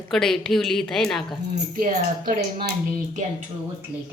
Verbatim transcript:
कढई ठेवली इथं आहे ना का? त्या कढई मांडली, तेल थोडं ओतलंय.